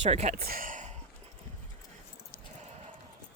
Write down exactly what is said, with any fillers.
shortcuts.